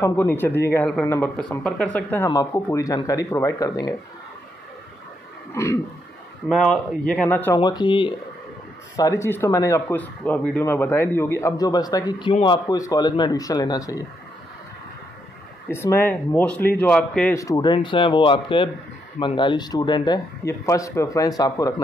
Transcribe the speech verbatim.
हमको नीचे दिए गए हेल्पलाइन नंबर पर संपर्क कर सकते हैं, हम आपको पूरी जानकारी प्रोवाइड कर देंगे। मैं ये कहना चाहूँगा कि सारी चीज़ तो मैंने आपको इस वीडियो में बताई दी होगी। अब जो बचता है कि क्यों आपको इस कॉलेज में एडमिशन लेना चाहिए, इसमें मोस्टली जो आपके स्टूडेंट्स हैं वो आपके बंगाली स्टूडेंट हैं। ये फर्स्ट प्रेफरेंस आपको रखना